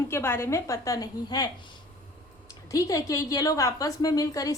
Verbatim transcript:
इनके बारे में पता नहीं है। ठीक है कि ये लोग आपस में मिलकर